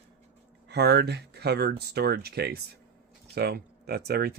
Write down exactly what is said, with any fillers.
hard covered storage case. So that's everything.